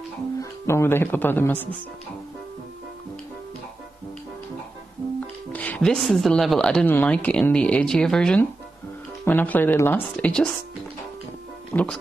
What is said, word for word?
Long with the hippopotamuses. This is the level I didn't like in the A G A version when I played it last. It just looks